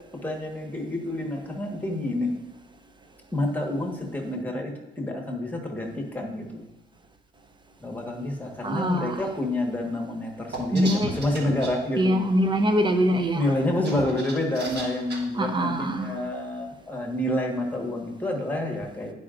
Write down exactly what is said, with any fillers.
pertanyaan yang kayak gitu, Lina, karena kayak gini, mata uang setiap negara itu tidak akan bisa tergantikan gitu, nggak bakal bisa karena oh. mereka punya dana moneter sendiri kan masing-masing negara gitu. Iya, nilainya beda-beda ya. Nilainya masih bakal beda-beda. Nah yang uh-uh. nantinya uh, nilai mata uang itu adalah ya kayak